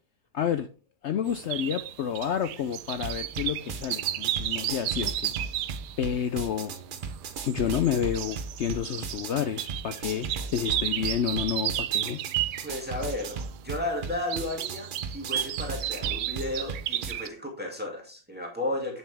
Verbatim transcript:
A ver, a mí me gustaría probar como para ver qué es lo que sale. No sé así o qué. Pero yo no me veo yendo a esos lugares. ¿Para qué? Que si estoy bien o no, no, ¿para qué? Pues a ver, yo la verdad lo haría y fuese para crear un video y que fuese con personas que me apoyan, que